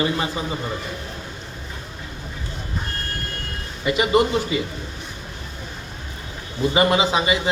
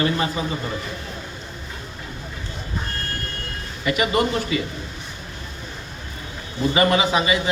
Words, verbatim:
नवीन माणसांचा फरक आहे. ह्याच्यात दोन गोष्टी आहेत. मुद्दा मला सांगायचा